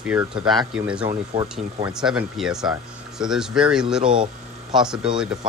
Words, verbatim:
to vacuum is only fourteen point seven P S I. So there's very little possibility to find